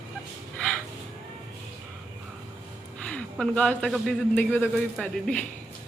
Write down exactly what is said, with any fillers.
मन का आज तक अपनी ज़िंदगी में तो कभी पहनी नहीं।